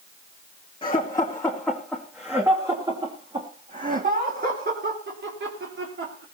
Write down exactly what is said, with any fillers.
(no speech)